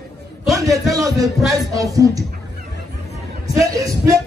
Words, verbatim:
Don't they tell us the price of food? Say it's